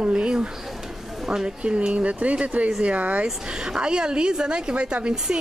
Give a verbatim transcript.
Olha que linda, trinta e três reais. Aí a Lisa, né, que vai estar vinte e cinco.